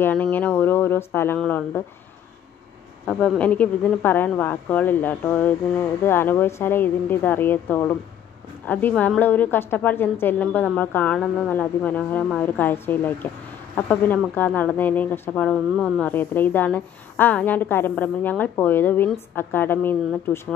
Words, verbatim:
ഇങ്ങനെ ഓരോ ഓരോ സ്ഥലങ്ങളുണ്ട്. അപ്പം എനിക്ക് ഇതിന് പറയാൻ വാക്കുകളില്ല കേട്ടോ. ഇതിന് ഇത് അനുഭവിച്ചാലേ ഇതിൻ്റെ ഇത് അറിയത്തോളും. അതി നമ്മൾ ഒരു കഷ്ടപ്പാട് ചെന്ന് ചെല്ലുമ്പോൾ നമ്മൾ കാണുന്നത് നല്ല അതിമനോഹരമായ ഒരു കാഴ്ചയിലേക്കാണ്. അപ്പം പിന്നെ നമുക്ക് ആ നടന്നതിൻ്റെയും കഷ്ടപ്പാടൊന്നും ഒന്നും അറിയത്തില്ല. ഇതാണ് ആ ഞാനൊരു കാര്യം പറയുമ്പോൾ ഞങ്ങൾ പോയത് വിൻസ് അക്കാഡമിയിൽ നിന്ന് ട്യൂഷൻ